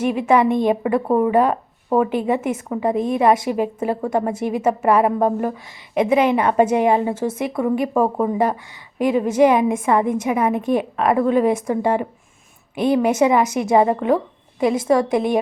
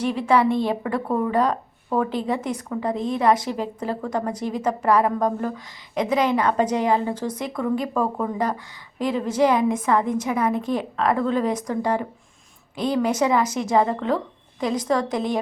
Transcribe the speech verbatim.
జీవితాన్ని ఎప్పుడు కూడా పోటీగా తీసుకుంటారు. ఈ రాశి వ్యక్తులకు తమ జీవిత ప్రారంభంలో ఎదురైన అపజయాలను చూసి కృంగిపోకుండా వీరు విజయాన్ని సాధించడానికి అడుగులు వేస్తుంటారు. ఈ మేషరాశి జాతకులు తెలుసో తెలియ